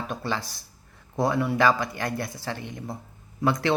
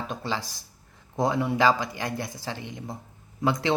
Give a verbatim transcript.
tuklas kung anong dapat i-adjust sa sarili mo. Magtiwala